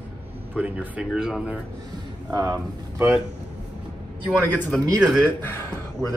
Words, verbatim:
putting your fingers on there. Um, but you want to get to the meat of it, where